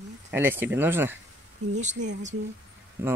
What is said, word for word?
Олесь, тебе нужно? Конечно, я возьму.